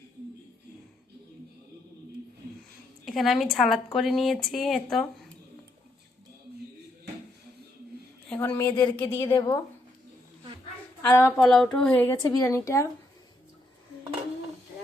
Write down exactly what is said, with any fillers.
এখানে আমি সালাদ করে নিয়েছি। এতো এখন মেয়েদেরকে দিয়ে দেব। আর আমার পোলাওটাও হয়ে গেছে, বিরিয়ানিটা।